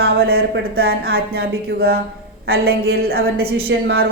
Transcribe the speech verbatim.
കാവലേർപ്പെടുത്താൻ ആജ്ഞാപിക്കുക. അല്ലെങ്കിൽ അവൻ്റെ ശിഷ്യന്മാർ